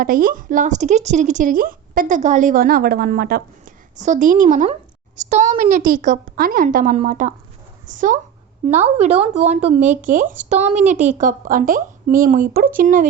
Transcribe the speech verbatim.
అయ్యి లాస్ట్కి చిరిగి చిరిగి పెద్ద గాలివాన అవ్వడం అనమాట. సో దీన్ని మనం Storm in a tea cup అని అంటాం అనమాట. So now we don't want to make a Storm in a tea cup అంటే మేము ఇప్పుడు చిన్న